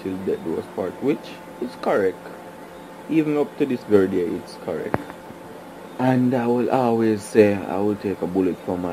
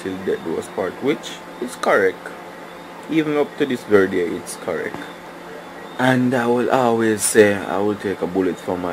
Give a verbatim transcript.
till death do us part, which is correct. Even up to this very day, it's correct. And I will always say I will take a bullet for my